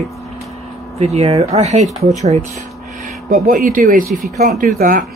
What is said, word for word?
video. I hate portraits, but what you do is, if you can't do that,